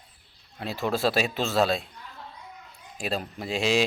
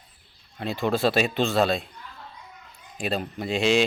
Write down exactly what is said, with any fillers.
आणि थोडंसं आता हे तूस झालं आहे एकदम, म्हणजे हे